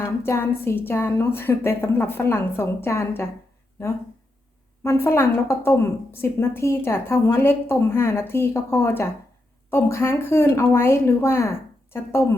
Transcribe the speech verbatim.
สามจานสี่จานเนาะแต่สำหรับฝรั่งสองจานจ้ะเนาะมันฝรั่งแล้วก็ต้มสิบนาทีจ้ะถ้าหัวเล็กต้มห้านาทีก็พอจ้ะต้มค้างคืนเอาไว้หรือว่าจะต้ม